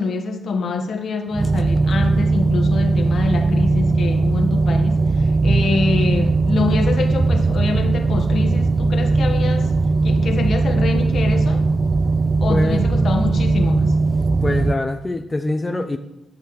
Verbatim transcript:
no hubieses tomado ese riesgo de salir antes incluso del tema de la crisis que hubo en tu país, eh, lo hubieses hecho pues obviamente post-crisis, ¿tú crees que habías, que, que serías el Remy que eres hoy? ¿O pues, te hubiese costado muchísimo más? Pues la verdad es que te soy sincero y